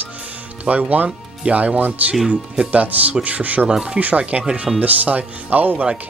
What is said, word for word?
Do I want... Yeah, I want to hit that switch for sure, but I'm pretty sure I can't hit it from this side. Oh, but I can.